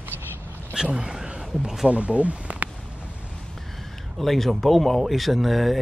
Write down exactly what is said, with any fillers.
Zo'n omgevallen boom. Alleen zo'n boom al is een... Uh,